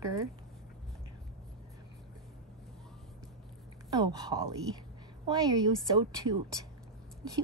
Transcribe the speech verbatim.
marker. Oh, Holly, why are you so cute?